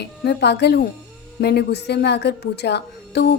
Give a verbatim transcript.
मैं पागल हूँ? मैंने गुस्से में आकर पूछा तो वो